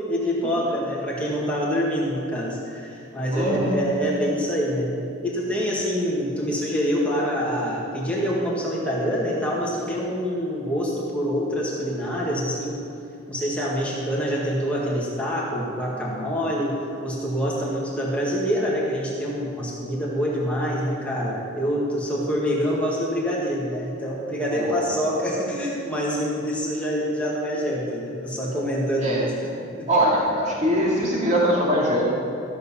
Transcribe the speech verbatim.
e de hipócrita, né? Pra quem não tava dormindo, no caso. Mas é, é, é bem isso aí, né? E tu tem, assim, tu me sugeriu, claro, a pedir ali alguma opção italiana e tal, mas tu tem um gosto por outras culinárias, assim. Não sei se a mexicana já tentou aquele taco, guacamole, ou se tu gosta muito da brasileira, né? Que a gente tem umas comidas boas demais, né, cara? Eu sou formigão, gosto do brigadeiro, né? Então, brigadeiro paçoca, mas isso já, já não é jeito, né? Só comentando. É. Olha, acho que se você quiser transformar o jogo